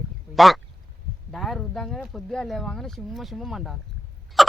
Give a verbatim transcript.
డైర్ రుద్దంగానే పొద్దుగా లేవగానే సింహ సింహం అంటారు.